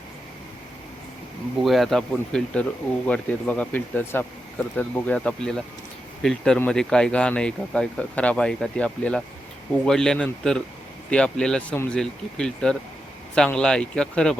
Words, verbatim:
बघूयात आपण फिल्टर उघडतात बघा, फिल्टर साफ करतात. बघूयात आपल्याला फिल्टरमध्ये काय घाण आहे का, काय खराब आहे का, ते आपल्याला उघडल्यानंतर ते आपल्याला समजेल की फिल्टर चांगला आहे किंवा खराब आहे.